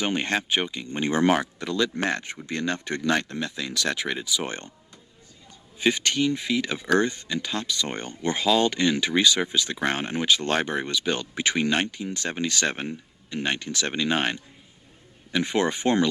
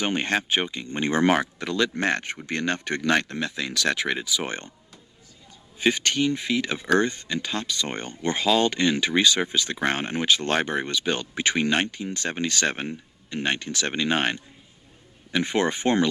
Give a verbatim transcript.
only half joking when he remarked that a lit match would be enough to ignite the methane-saturated soil. Fifteen feet of earth and topsoil were hauled in to resurface the ground on which the library was built between nineteen seventy-seven and nineteen seventy-nine, and for a former